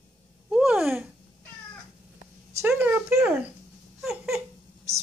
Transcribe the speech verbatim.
What? Check her up here.